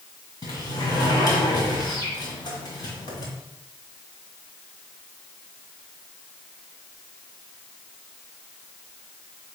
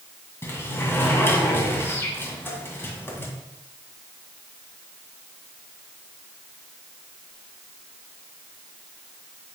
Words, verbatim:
(no speech)